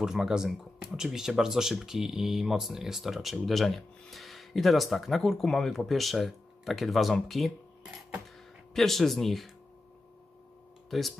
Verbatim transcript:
w magazynku. Oczywiście bardzo szybki i mocny jest to raczej uderzenie. I teraz tak, na kurku mamy po pierwsze takie dwa ząbki. Pierwszy z nich to jest